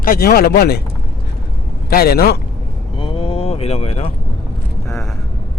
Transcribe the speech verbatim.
ใกล้จะฮอดแล้วบ่นี่ใกล้แล้วเนาะโอ้พี่น้องเอ้ยเนาะอ่า